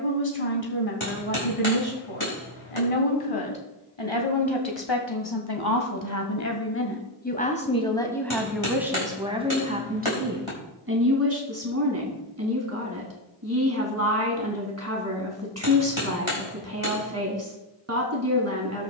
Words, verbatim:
Everyone was trying to remember what had been wished for, and no one could, and everyone kept expecting something awful to happen every minute. You asked me to let you have your wishes wherever you happened to be, and you wished this morning, and you've got it. Ye have lied under the cover of the truce flag of the pale face, got the dear lamb out